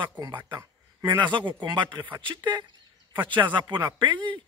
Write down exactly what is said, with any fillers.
combattant. Mais naza ko combattre Fachi te. Fachi aza pona pays.